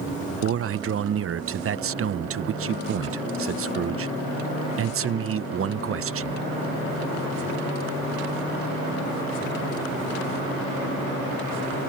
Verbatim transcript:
"Or I draw nearer to that stone to which you point," said Scrooge. "Answer me one question."